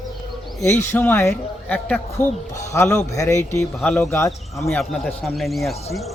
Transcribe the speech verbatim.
এই সময়ের একটা খুব ভালো ভ্যারাইটি ভালো গাছ আমি আপনাদের সামনে নিয়ে আসছি।